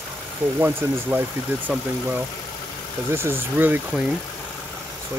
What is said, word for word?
for once in his life he did something well, because this is really clean. So